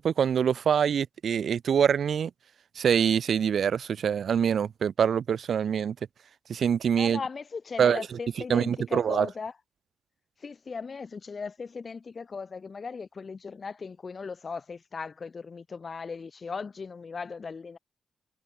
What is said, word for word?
Poi quando lo fai e, e- e torni sei, sei diverso, cioè almeno per- parlo personalmente, ti senti Eh no, meglio, a me poi succede aver la stessa scientificamente identica provato. cosa. Sì, sì, a me succede la stessa identica cosa, che magari è quelle giornate in cui non lo so, sei stanco, hai dormito male, dici oggi non mi vado ad allenare.